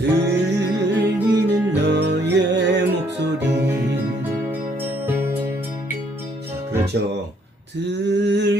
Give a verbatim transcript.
들리는 너의 목소리. 자, 그렇죠. 들